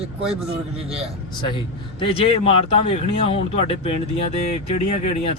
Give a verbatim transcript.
ਕੋਈ ਬਜ਼ੁਰਗ ਨਹੀਂ ਰਿਹਾ। ਸਹੀ। ਤੇ ਜੇ ਇਮਾਰਤਾਂ ਵੇਖਣੀਆਂ ਹੋਣ ਤੁਹਾਡੇ ਪਿੰਡ ਦੀਆਂ ਤੇ ਕਿਹੜੀਆਂ ਕਿਹੜੀਆਂ